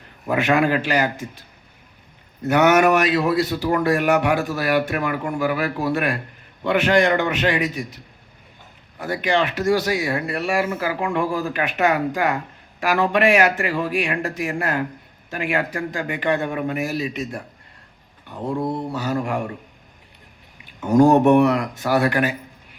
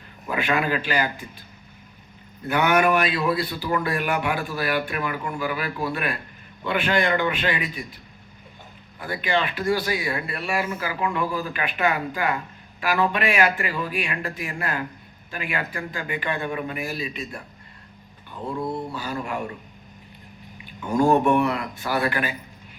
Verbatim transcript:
ವರ್ಷಾನುಗಟ್ಟಲೆ ಆಗ್ತಿತ್ತು. ನಿಧಾನವಾಗಿ ಹೋಗಿ ಸುತ್ತಕೊಂಡು ಎಲ್ಲ ಭಾರತದ ಯಾತ್ರೆ ಮಾಡ್ಕೊಂಡು ಬರಬೇಕು ಅಂದರೆ ವರ್ಷ ಎರಡು ವರ್ಷ ಹಿಡಿತಿತ್ತು. ಅದಕ್ಕೆ ಅಷ್ಟು ದಿವಸ ಎಲ್ಲರನ್ನು ಕರ್ಕೊಂಡು ಹೋಗೋದು ಕಷ್ಟ ಅಂತ ತಾನೊಬ್ಬನೇ ಯಾತ್ರೆಗೆ ಹೋಗಿ ಹೆಂಡತಿಯನ್ನು ತನಗೆ ಅತ್ಯಂತ ಬೇಕಾದವರ ಮನೆಯಲ್ಲಿ ಇಟ್ಟಿದ್ದ. ಅವರು ಮಹಾನುಭಾವರು, ಅವನೂ ಒಬ್ಬ ಸಾಧಕನೇ.